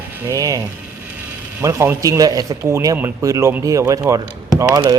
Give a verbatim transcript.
นี่เหมือนของจริงเลยไอ้สกรูเนี้ยเหมือนปืนลมที่เอาไว้ถอดล้อเลย